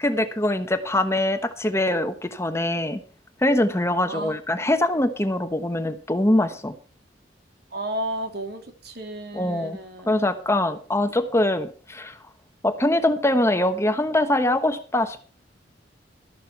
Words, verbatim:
근데 그거 이제 밤에 딱 집에 오기 전에 편의점 돌려가지고 어, 약간 해장 느낌으로 먹으면 너무 맛있어. 아, 너무 좋지. 어. 그래서 약간, 아, 조금, 막 편의점 때문에 여기 한 달 살이 하고 싶다